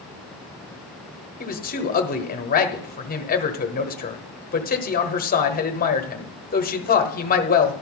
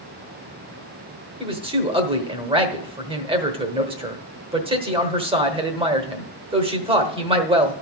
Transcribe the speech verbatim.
He was too ugly and ragged for him ever to have noticed her, but Titty on her side had admired him, though she thought he might well